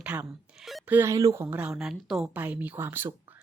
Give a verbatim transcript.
ทำเพื่อให้ลูกของเรานั้นโตไปมีความสุข